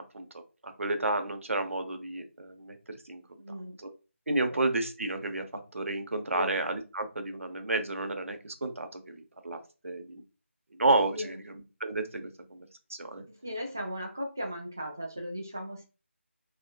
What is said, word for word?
appunto a quell'età non c'era modo di, ehm, mettersi in Mh. contatto. Quindi è un po' il destino che vi ha fatto Sì. rincontrare a distanza di un anno e mezzo, non era neanche scontato che vi parlaste di di nuovo, cioè Sì. che riprendeste questa conversazione. Sì, noi siamo una coppia mancata, ce lo diciamo s